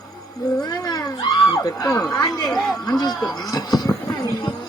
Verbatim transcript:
పెట్టు ఆన్ చేసి పెట్టు